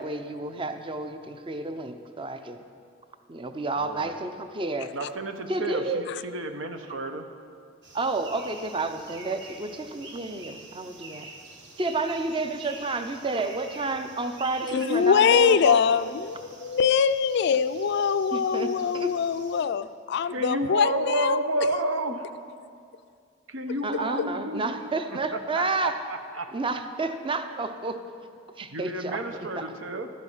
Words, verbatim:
way you will have, Joel, you can create a link so I can, you know, be all nice and prepared. Now send it to Tiff. She, she the administrator. Oh, okay, Tiff, I will send that to well, Tiff, yeah, yeah, yeah, I will do that. Tiff, I know you gave us your time. You said at what time on Friday? Wait a minute. Whoa, whoa, whoa, whoa, whoa. I'm Can the what whoa, now? Whoa, whoa. Can you? Uh-uh, not, not, not, no. You're the administrator, Tiff.